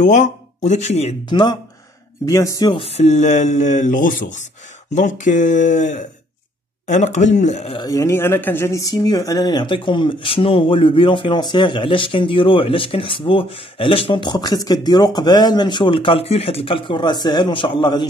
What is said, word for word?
وداكشي اللي عندنا بيان سور في الغوسورس. دونك انا قبل يعني انا كان جاني سيميو انني نعطيكم شنو هو لو بيلون فينانسيير، علاش كنديروه، علاش كنحسبوه، علاش لونطربريز كديرو قبل ما نمشيو للكالكول، حيت الكالكول راه ساهل وان شاء الله غادي